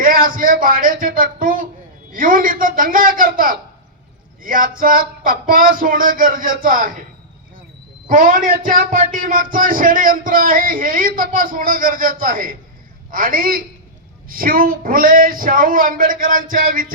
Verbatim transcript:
हे असले भाड्याचे टट्टू येऊन इथं दंगा करतात, याचा तपास होणं गरजेचं आहे. कोण याच्या पाठीमागचा षडयंत्र आहे हेही तपास होणं गरजेचं आहे. आणि शिव फुले शाहू आंबेडकरांच्या